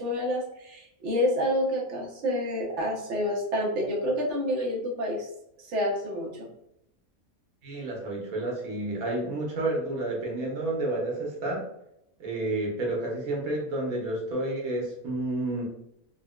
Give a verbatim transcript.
habichuelas, y es algo que acá se hace bastante. Yo creo que también allá en tu país se hace mucho. Y las habichuelas, sí, hay mucha verdura, dependiendo de dónde vayas a estar, eh, pero casi siempre donde yo estoy es, mm,